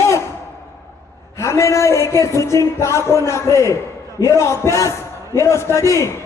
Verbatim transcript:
हमें ना एक एक स्विचिंग का को नाकरे ये अभ्यास ये स्टडी